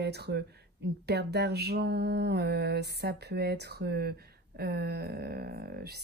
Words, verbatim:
être une perte d'argent, euh, ça peut être... Euh, euh,